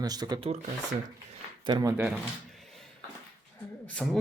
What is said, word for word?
Штукатурка з термодерева.